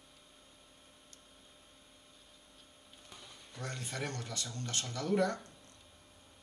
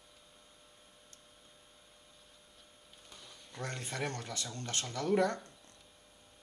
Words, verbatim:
Realizaremos la segunda soldadura.